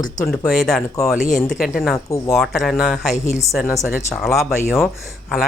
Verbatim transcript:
గుర్తుండిపోయేది అనుకోవాలి. ఎందుకంటే నాకు వాటర్ అయినా హై హీల్స్ అయినా సరే చాలా భయం. అలా